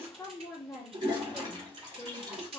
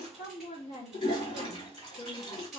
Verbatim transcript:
Someone narrating things, stories with